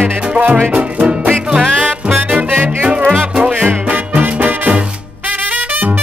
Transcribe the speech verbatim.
in its glory. Be glad when you're dead, you rustle you.